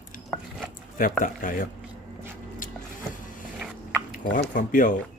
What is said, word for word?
แซ่บสะใจครับขอครับความเปรี้ยว